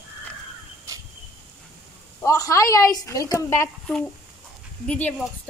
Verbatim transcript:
Oh, hi guys, welcome back to B D M Vlogs.